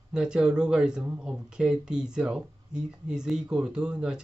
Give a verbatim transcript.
natural logarithm of kt zero is equal to natural